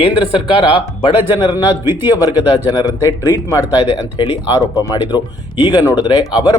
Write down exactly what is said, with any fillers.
ಕೇಂದ್ರ ಸರ್ಕಾರ ಬಡ ಜನರನ್ನ ದ್ವಿತೀಯ ವರ್ಗದ ಜನರಂತೆ ಟ್ರೀಟ್ ಮಾಡ್ತಾ ಇದೆ ಅಂತ ಹೇಳಿ ಆರೋಪ ಮಾಡಿದ್ರು. ಈಗ ನೋಡಿದ್ರೆ ಅವರ